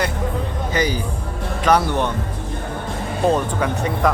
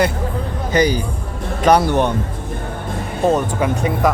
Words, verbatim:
hei tlang nuam Paul chu kan thleng ta